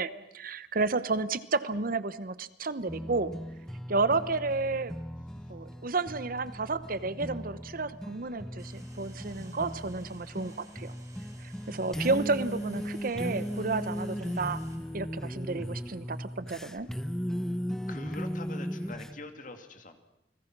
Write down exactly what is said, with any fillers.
그래서 저는 직접 방문해 보시는 거 추천드리고, 여러 개를 뭐 우선순위를 한 다섯 개, 네 개 정도로 추려서 방문해 주시, 보시는 거 저는 정말 좋은 것 같아요. 그래서 비용적인 부분은 크게 고려하지 않아도 된다, 이렇게 말씀드리고 싶습니다. 첫 번째로는. 그렇다면 중간에 끼어들어서 죄송합니다.